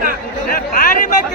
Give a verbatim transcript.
பாரு